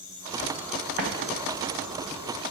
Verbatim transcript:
(no speech)